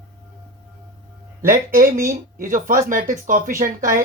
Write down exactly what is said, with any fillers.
late ए mean ये जो first matrix coefficient का है